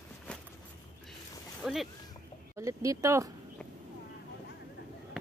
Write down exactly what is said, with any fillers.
Ulit. Ulit dito.